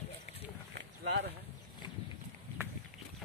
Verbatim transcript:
ला रहा है।